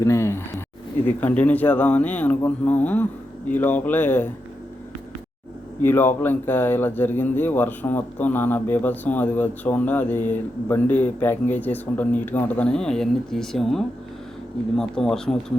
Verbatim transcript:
ఇది కంటిన్యూ చేద్దామని అనుకుంటున్నాము. ఈ లోపలే ఈ లోపల ఇంకా ఇలా జరిగింది. వర్షం మొత్తం నానా బీభత్సం. అది చూడండి, అది బండి ప్యాకింగ్ అయి చేసుకుంటాం నీట్గా ఉంటుందని అవన్నీ తీసాము. ఇది మొత్తం వర్షం వచ్చి